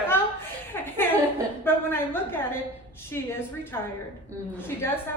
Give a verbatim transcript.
and, but when I look at it, she is retired. Mm-hmm. She does have